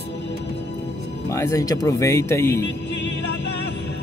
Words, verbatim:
Mas a gente aproveita e